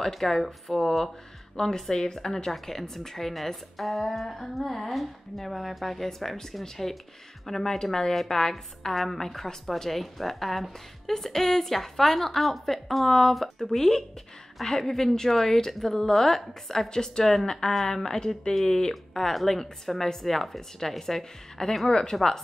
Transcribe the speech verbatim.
I'd go for longer sleeves and a jacket and some trainers. Uh, and then, I don't know where my bag is, but I'm just gonna take one of my Demelier bags, um, my crossbody. But um, this is, yeah, final outfit of the week. I hope you've enjoyed the looks. I've just done, um, I did the uh, links for most of the outfits today. So I think we're up to about